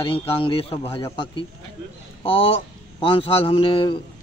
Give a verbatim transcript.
कांग्रेस और भाजपा की, और पाँच साल हमने